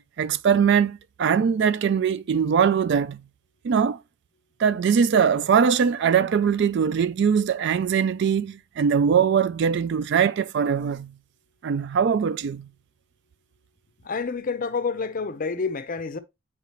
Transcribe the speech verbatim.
experiment and that can be involved with that, you know, that this is the forest and adaptability to reduce the anxiety and the over get into right forever. And how about you? And we can talk about like a daily mechanism